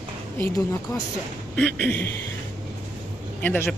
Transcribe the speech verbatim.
Йду на касу. Я навіть